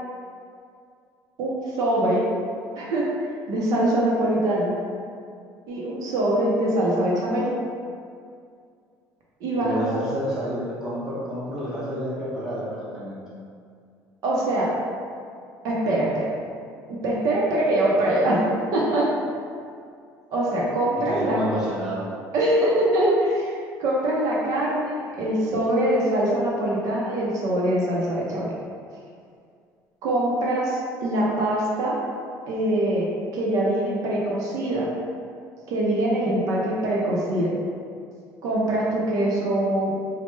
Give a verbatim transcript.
Um só, vai, de salsa napolitana y un sobre de salsa bechamel. Y Pero la vas, salsa bechamel, ¿cómo, cómo procedas el prepararla prácticamente? o sea, espera, espera, espera, espera, ya voy para allá. O sea, compras Estoy como la, emocionado. compras la carne, el sobre de salsa napolitana y el sobre de salsa bechamel. Compras la pasta eh, que ya viene precocida, que viene en el empaque precocido. Compras tu queso